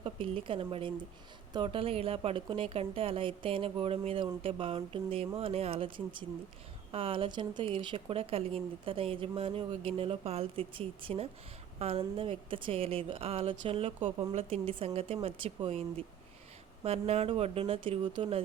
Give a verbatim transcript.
ఒక పిల్లి కనబడింది. తోటలో ఇలా పడుకునే కంటే అలా ఎత్తైన గోడ మీద ఉంటే బాగుంటుందేమో అని ఆలోచించింది. ఆ ఆలోచనతో ఈర్ష్య కూడా కలిగింది. తన యజమాని ఒక గిన్నెలో పాలు తెచ్చి ఇచ్చిన ఆనందం వ్యక్తం చేయలేదు. ఆ ఆలోచనలో కోపంలో తిండి సంగతే మర్చిపోయింది. మర్నాడు ఒడ్డున తిరుగుతూ నది